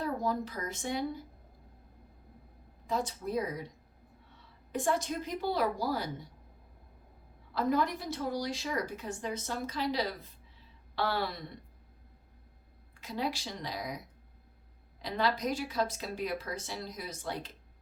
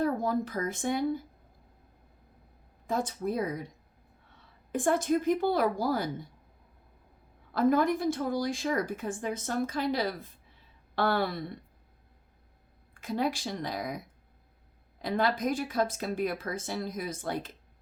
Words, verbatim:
Or one person? That's weird. Is that two people or one? I'm not even totally sure because there's some kind of um connection there. And that Page of Cups can be a person who's like